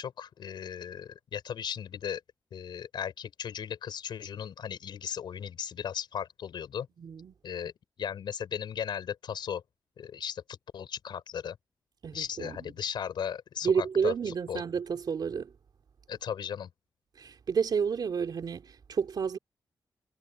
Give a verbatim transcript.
çok. Eee, ya, tabii şimdi bir de, eee, erkek çocuğuyla kız çocuğunun, hani, ilgisi, oyun ilgisi biraz farklı oluyordu. Hımm. Eee, yani, mesela benim genelde taso, eee, işte, futbolcu kartları, Evet işte, ya. hani, dışarıda, Biriktirir sokakta miydin futbol. sen de tasoları? E, tabii canım. Bir de şey olur ya, böyle, hani, çok fazla